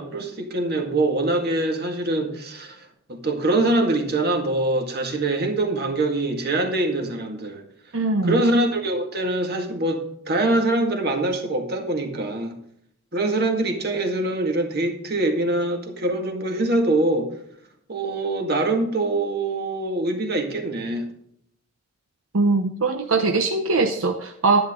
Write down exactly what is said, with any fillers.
그럴 수도 있겠네. 뭐 워낙에 사실은 어떤 그런 사람들 있잖아. 뭐 자신의 행동 반경이 제한돼 있는 사람들. 그런 음. 사람들 경우에는 사실 뭐 다양한 사람들을 만날 수가 없다 보니까 그런 사람들 입장에서는 이런 데이트 앱이나 또 결혼정보 회사도 어, 나름 또 의미가 있겠네. 음, 그러니까 되게 신기했어. 아,